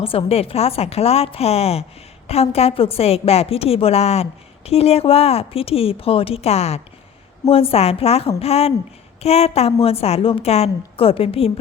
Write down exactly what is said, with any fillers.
สมเด็จพระสังฆราชแพรทำการปลุกเสกแบบพิธีโบราณที่เรียกว่าพิธีโพธิกาศมวลสารพระของท่านแค่ตามมวลสารรวมกันกดเป็นพิมพ์